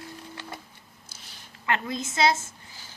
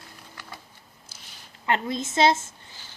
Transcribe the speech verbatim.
at recess,